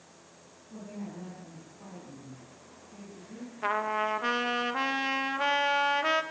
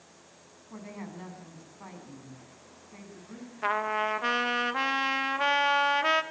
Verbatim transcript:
Or they have nothing to fight in.